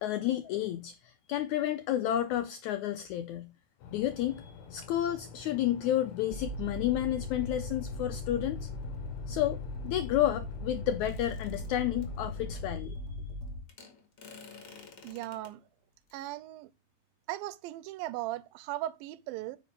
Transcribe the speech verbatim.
early age can prevent a lot of struggles later. Do you think schools should include basic money management lessons for students so they grow up with the better understanding of its value? Yeah, and I was thinking about how a people